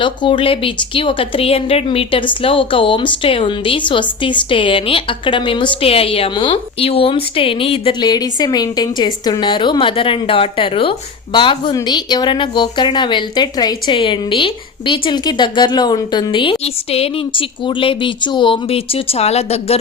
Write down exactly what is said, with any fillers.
కూడ్లే బీచ్కి ఒక three hundred మీటర్స్లో ఒక హోమ్ స్టే ఉంది, స్వస్తి స్టే అని. అక్కడ మేము స్టే అయ్యాము. ఈ హోమ్ స్టేని ఇద్దరు లేడీసే మెయింటైన్ చేస్తున్నారు, మదర్ అండ్ డాటర్. బాగుంది, ఎవరైనా గోకర్ణ వెళ్తే ట్రై చేయండి, బీచ్లకి దగ్గరలో ఉంటుంది. ఈ స్టే నుంచి కూడ్లే బీచ్, హోమ్ బీచ్ చాలా దగ్గర